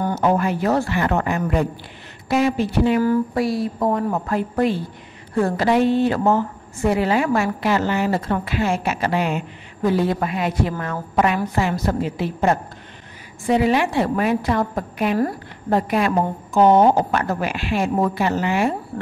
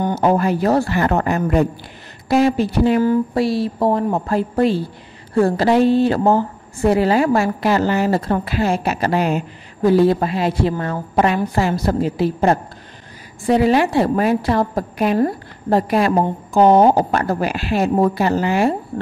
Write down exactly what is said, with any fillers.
Ohio សហរដ្ឋអាមេរិកកាលពីឆ្នាំពីរពាន់ម្ភៃពីររឿងក្តីរបស់ Serilla បានកើតឡើងនៅក្នុងខែកក្កដាវេលាប្រហែលជាម៉ោង ប្រាំសាមសិប នាទីព្រឹក Serilla ត្រូវបានចោទប្រកាន់ដោយការបង្កឧបទ្ទវហេតុមួយកើតឡើង